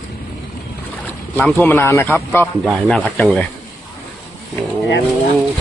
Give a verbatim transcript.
น้ำท่วมมานานนะครับก็ใหญ่น่ารักจังเลยโอ้